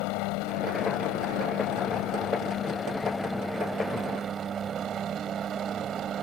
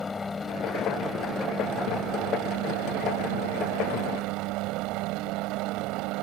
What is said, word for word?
(no speech)